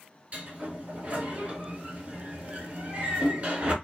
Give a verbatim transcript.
(no speech)